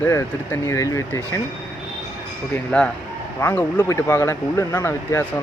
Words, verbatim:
Tiruttani railway station ஓகேங்களா. வாங்க உள்ளே போய்ட்டு பார்க்கலாம். இப்போ உள்ளே என்னென்ன வித்தியாசம்